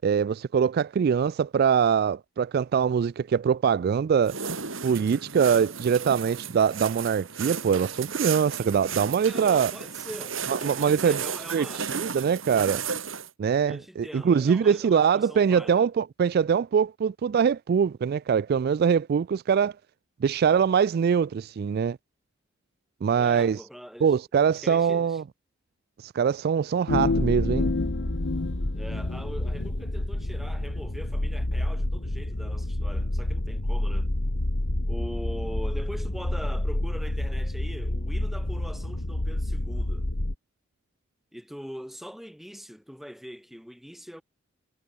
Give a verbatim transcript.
É, você colocar criança pra, pra cantar uma música que é propaganda política diretamente da, da monarquia, pô, elas são crianças, dá, dá uma letra. Uma, uma letra divertida, né, cara? Né? Inclusive, desse lado, pende até um, pende até um pouco pro, pro da República, né, cara? Que pelo menos da República os caras deixaram ela mais neutra, assim, né? Mas, pô, os caras são. Os caras são, são rato mesmo, hein? É, a, a República tentou tirar, remover a família real de todo jeito da nossa história. Só que não tem como, né? O... Depois tu bota, procura na internet aí, o hino da coroação de Dom Pedro segundo. E tu, só no início, tu vai ver que o início é